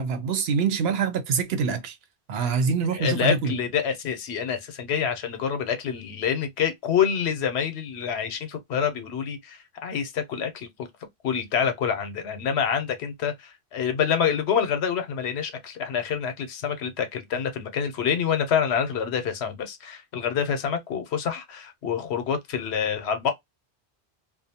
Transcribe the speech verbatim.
بص يمين شمال هاخدك في سكه الاكل. عايزين نروح نشوف هناكل ايه. الاكل ده اساسي، انا اساسا جاي عشان نجرب الاكل، لان جاي كل زمايلي اللي عايشين في القاهره بيقولوا لي عايز تاكل اكل، كل كل- تعالى كل عندنا. انما عندك انت، بل لما اللي جم الغردقه يقولوا احنا ما لقيناش اكل، احنا اخرنا اكله السمك اللي انت اكلتها لنا في المكان الفلاني. وانا فعلا عارف الغردقه فيها سمك، بس الغردقه فيها سمك وفسح وخروجات في ال- على البحر.